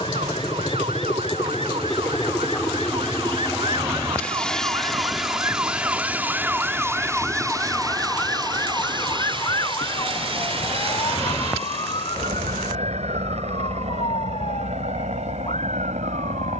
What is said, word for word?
(no speech)